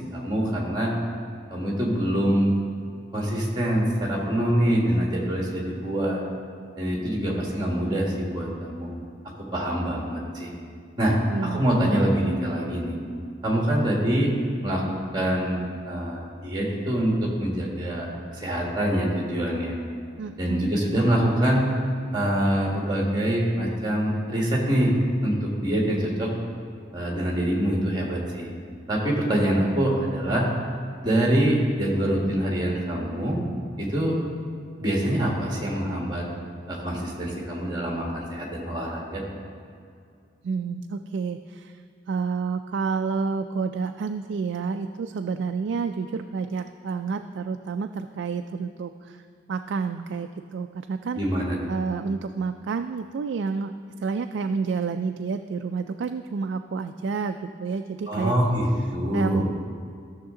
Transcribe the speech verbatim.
kamu karena kamu itu belum konsisten secara penuh nih dengan jadwal yang sudah dibuat. Dan itu juga pasti nggak mudah sih buat kamu. Aku paham banget sih. Nah, aku mau tanya lebih detail lagi nih. Kamu kan tadi melakukan eh, diet itu untuk menjaga kesehatan ya tujuannya. Dan Mhm. juga sudah melakukan eh, berbagai macam riset nih untuk diet yang cocok eh, dengan dirimu itu hebat sih. Tapi pertanyaan aku adalah dari jadwal rutin harian kamu itu biasanya apa sih yang menghambat eh, konsistensi kamu dalam makan sehat dan olahraga? Mmm, oke. Eee, kalau godaan sih ya, itu sebenarnya jujur banyak banget, terutama terkait untuk makan, kayak gitu. Karena kan, Gimana tuh? eee, untuk makan itu yang istilahnya kayak menjalani diet di rumah itu kan cuma aku aja gitu ya. Jadi kayak Oh gitu. mmm